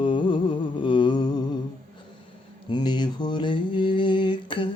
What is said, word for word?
నీవు లేక